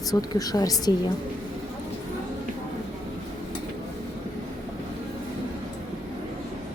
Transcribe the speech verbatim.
відсотків шерсті є.